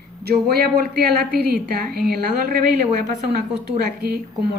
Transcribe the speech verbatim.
Yo voy a voltear la tirita en el lado al revés y le voy a pasar una costura aquí como